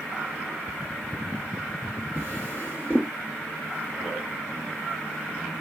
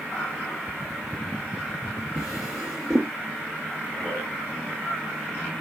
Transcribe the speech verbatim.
(no speech)